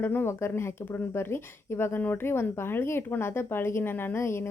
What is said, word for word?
ಒಗ್ಗರಣೆ ಹಾಕಿಬಿಡೋಣ ಬರ್ರಿ. ಇವಾಗ ನೋಡ್ರಿ ಒಂದು ಬಾಳ್ಗೆ ಇಟ್ಕೊಂಡು ಅದ ಬಾಳ್ಗಿನ ನಾನು ಏನು